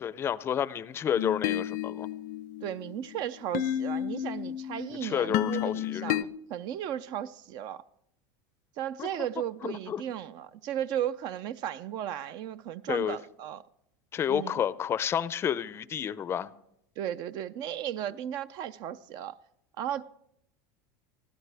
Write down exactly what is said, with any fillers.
对，你想说它明确就是那个什么吗？对，明确抄袭了。你想，你差一年，确就是抄袭是吗？肯定就是抄袭了。像这个就不一定了，这个就有可能没反应过来，因为可能撞梗了。这有可、嗯、可商榷的余地是吧？对对对，那个冰胶太抄袭了。然后